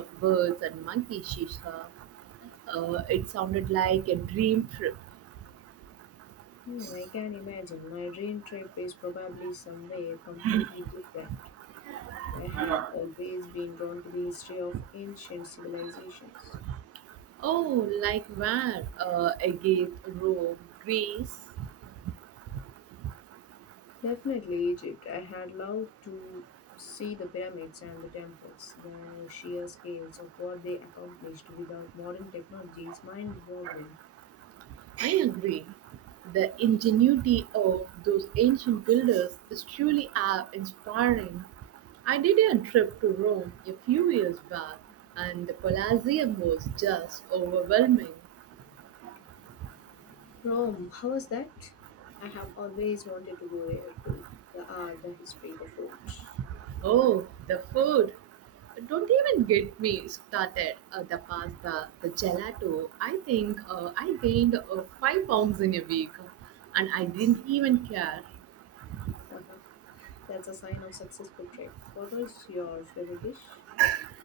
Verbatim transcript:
birds and monkeys she saw. Uh, it sounded like a dream trip. Hmm, I can imagine. My dream trip is probably somewhere completely different. I have always been drawn to the history of ancient civilizations. Oh, like where? Uh, Egypt, Rome, Greece. Definitely Egypt. I had loved to see the pyramids and the temples. The sheer scales of what they accomplished without modern technology is mind boggling. I agree. The ingenuity of those ancient builders is truly awe-inspiring. I did a trip to Rome a few years back, and the Colosseum was just overwhelming. Rome, how was that? I have always wanted to go there too. The art, the history, the food. Oh, the food! Don't even get me started. Uh, the pasta, the gelato. I think uh, I gained uh, five pounds in a week, and I didn't even care. That's a sign of successful trip. What was your favorite dish?